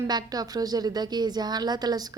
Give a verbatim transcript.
back to अफरोज़ा रिदा की जहाँ अल्लाह ताला